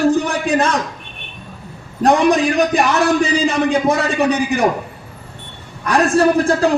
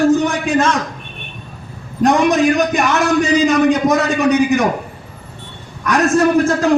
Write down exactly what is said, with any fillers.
உருவாக்கிய நாள் நவம்பர் இருபத்தி ஆறாம் தேதி நாம் இங்கே போராடி கொண்டிருக்கிறோம். அரசியலமைப்பு சட்டம்